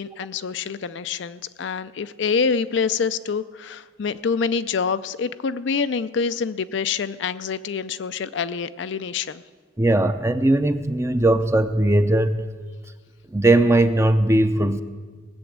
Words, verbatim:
and social connections. And if A I replaces too, ma- too many jobs, it could be an increase in depression, anxiety, and social ali- alienation. Yeah, and even if new jobs are created, they might not be fulfilled